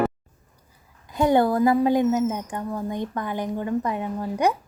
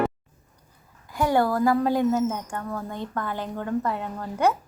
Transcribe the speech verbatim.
hello, നമ്മൾ ഇന്ന് ഉണ്ടാക്കാൻ പോകുന്ന ഈ പാളയംകുടം പഴം കൊണ്ട്